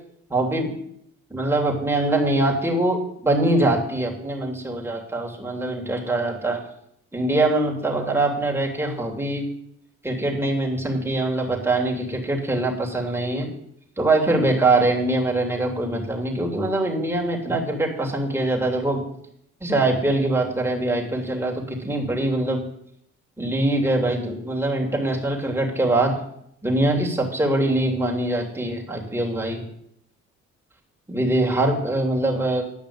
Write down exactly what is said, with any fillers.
Hobby मतलब अपने अंदर नहीं आती, वो बनी जाती है, अपने मन से हो जाता है, उसमें मतलब इंटरेस्ट आ जाता है। इंडिया में मतलब अगर आपने रह के हॉबी क्रिकेट नहीं मेंशन किया, मतलब बताया नहीं कि क्रिकेट खेलना पसंद नहीं है, तो भाई फिर बेकार है, इंडिया में रहने का कोई मतलब नहीं। क्योंकि मतलब इंडिया में इतना क्रिकेट पसंद किया जाता है। देखो जैसे आईपीएल की बात करें, अभी आईपीएल चल रहा है, तो कितनी बड़ी मतलब लीग है भाई, तो मतलब इंटरनेशनल क्रिकेट के बाद दुनिया की सबसे बड़ी लीग मानी जाती है आईपीएल भाई। विदे हर अ, मतलब